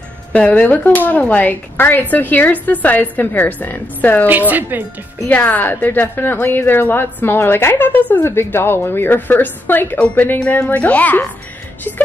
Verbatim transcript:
But they look a lot alike. All right, so here's the size comparison. So it's a big difference. Yeah, they're definitely, they're a lot smaller. Like I thought this was a big doll when we were first like opening them. Like, oh, yeah. she's